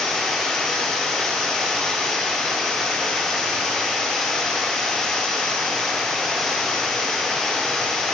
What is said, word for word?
(no speech)